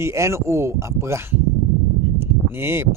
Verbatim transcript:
N O อ่ะเปล่านี่